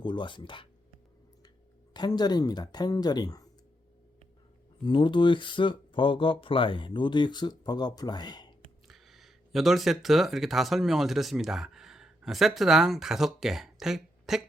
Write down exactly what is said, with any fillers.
올라왔습니다. 텐저린입니다. 텐저린. 누드윅스 버거 플라이. 누드윅스 버거 플라이. 여덟 세트 이렇게 다 설명을 드렸습니다. 세트당 다섯 개. 택, 택